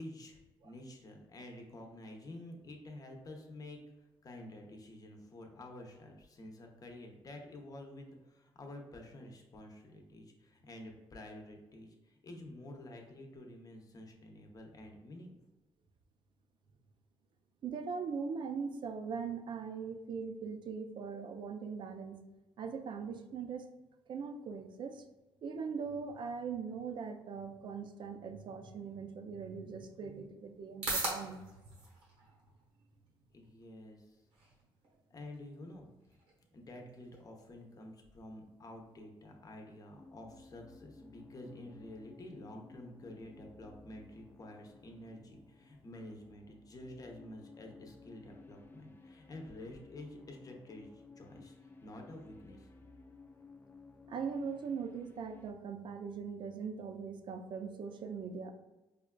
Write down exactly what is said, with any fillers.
Teach nature and recognizing it help us make kinder decision for ourselves since a career that evolve with our personal responsibilities and priorities is more likely to remain sustainable and meaningful. There are moments uh, when I feel guilty for uh, wanting balance, as if ambition and rest cannot coexist, even though I know that uh, constant exhaustion eventually reduces creativity and performance. Yes, and you know that guilt often comes from outdated idea of success because in reality long-term career development requires energy management just as much as skill development and rest is a strategic choice, not a weakness. I have also noticed that uh, comparison doesn't always come from social media.